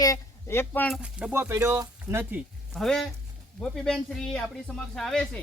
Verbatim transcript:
એક પણ ડબ્બો પડ્યો નથી. હવે ગોપીબેન શ્રી આપણી સમક્ષ આવે છે